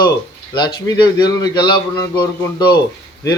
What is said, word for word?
లక్ష్మీదేవి దేవుడు మీకు ఎల్లప్పుడూ కోరుకుంటూ